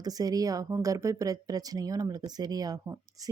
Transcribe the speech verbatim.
சரியாகும். கர்ப்பப்பை பிரச்சனையும் நம்மளுக்கு சரியாகும்.